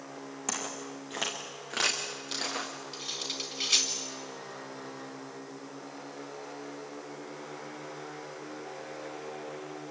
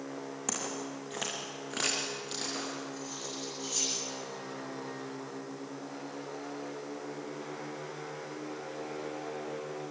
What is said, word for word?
(no speech)